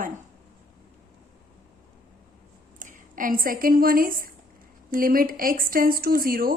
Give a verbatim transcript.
And second one is limit x tends to zero